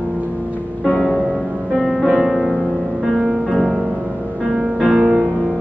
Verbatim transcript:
(no speech)